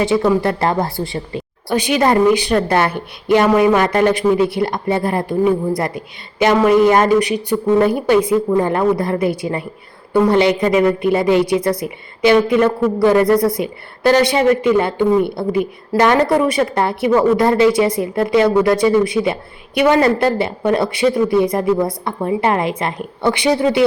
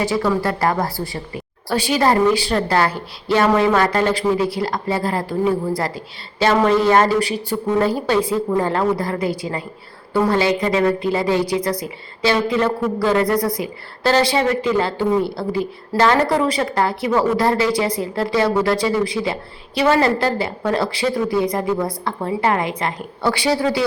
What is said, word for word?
त्याची कमतरता भासू शकते अशी धार्मिक श्रद्धा आहे। यामुळे माता लक्ष्मी देखील आपल्या घरातून निघून जाते। त्यामुळे या दिवशी चुकूनही पैसे कुणाला उधार द्यायचे नाही। तुम्हाला एखाद्या व्यक्तीला द्यायचेच असेल, त्या व्यक्तीला खूप गरजच असेल, तर अशा व्यक्तीला तुम्ही अगदी दान करू शकता किंवा उधार द्यायचे असेल तर ते अगोदरच्या दिवशी द्या किंवा नंतर द्या, पण अक्षय तृतीयेचा दिवस आपण टाळायचा आहे। अक्षय तृतीय